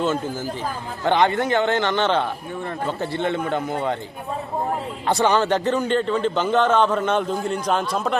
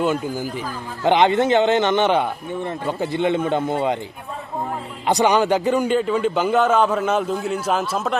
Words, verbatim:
ఉంటుంది అంతే. మరి ఆ విధంగా ఎవరైనా అన్నారా? ఒక్క జిల్లెళ్ళమ్మడి అమ్మవారి. అసలు ఆమె దగ్గర ఉండేటువంటి బంగారు ఆభరణాలు దొంగిలించి ఆమె చంపడానికి